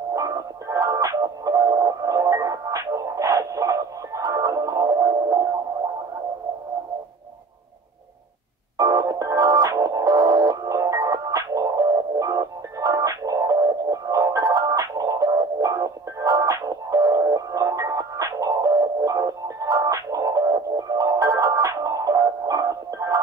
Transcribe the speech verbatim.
(no speech)